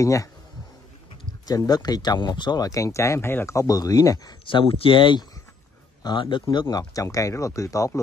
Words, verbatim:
nha. Trên đất thì trồng một số loại cây trái em thấy là có bưởi nè, sa bu chê. Đó, đất nước ngọt trồng cây rất là tươi tốt luôn.